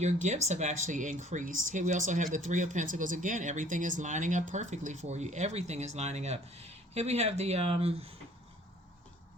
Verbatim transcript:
Your gifts have actually increased. Here we also have the Three of Pentacles. Again, everything is lining up perfectly for you. Everything is lining up. Here we have the um,